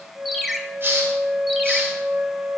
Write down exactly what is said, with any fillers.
(no speech)